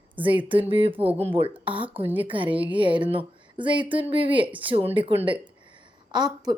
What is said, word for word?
സെയ്ത്തുൻ ബീവി പോകുമ്പോൾ ആ കുഞ്ഞ് കരയുകയായിരുന്നു സെയ്ത്തുൻ ബീവിയെ ചൂണ്ടിക്കൊണ്ട്. ആ